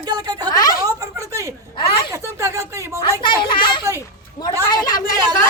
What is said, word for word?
गेला काय का ऑफर पड कोई कसम टाका कोई मौला कसम टाका कोई मोड़ पाए लाभ करेगा